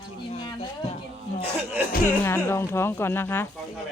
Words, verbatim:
ทีมงานลองท้องก่อนนะคะ